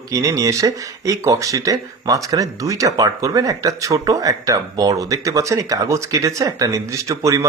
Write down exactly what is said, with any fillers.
কিনে নিয়ে এসে এই ককশিটের মাঝখানে দুইটা পার্ট করবেন, একটা ছোট একটা বড়। দেখতে পাচ্ছেন এই কাগজ কেটেছে একটা নির্দিষ্ট পরিমাণ